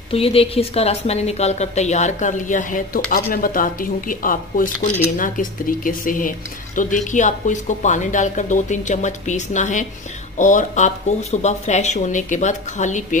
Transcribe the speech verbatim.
तो ये देखिए इसका रस मैंने निकाल कर तैयार कर लिया है। तो अब मैं बताती हूँ कि आपको इसको लेना किस तरीके से है। तो देखिए आपको इसको पानी डालकर दो तीन चम्मच पीसना है और आपको सुबह फ्रेश होने के बाद खाली पेट